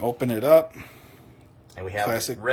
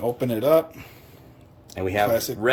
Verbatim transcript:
Open it up. And we have classic